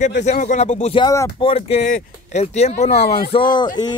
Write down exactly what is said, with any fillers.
Empecemos con la pupuseada porque el tiempo nos avanzó y